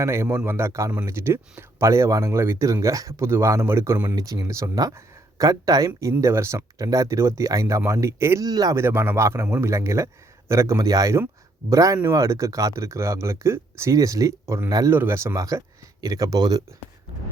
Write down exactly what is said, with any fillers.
Amount வந்தால் காணும்னு நினச்சிட்டு பழைய வாகனங்களை விற்றுருங்க. புது வாகனம் எடுக்கணும்னு நினச்சிங்கன்னு சொன்னால் கட்டாயம் இந்த வருஷம் ரெண்டாயிரத்தி இருபத்தி ஐந்தாம் ஆண்டு எல்லா விதமான வாகனங்களும் இலங்கையில் இறக்குமதி ஆயிரும். பிராண்ட் நியூவாக எடுக்க காத்திருக்கிறவங்களுக்கு சீரியஸ்லி ஒரு நல்ல ஒரு வருஷமாக இருக்க போகுது.